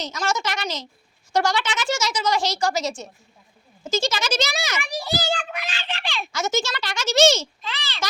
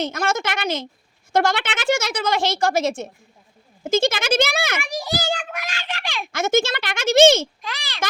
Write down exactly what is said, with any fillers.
আমার অত টাকা নেই। তোর বাবা টাকা ছিল তাই তোর বাবা হেই কপে গেছে। তুই কি টাকা দিবি আমার? আচ্ছা তুই কি আমার টাকা দিবি? হ্যাঁ।